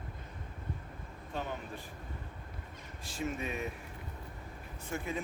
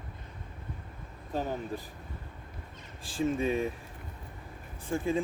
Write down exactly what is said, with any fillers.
Tamamdır. Şimdi sökelim.